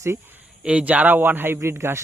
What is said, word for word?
এই Zara one hybrid ঘাস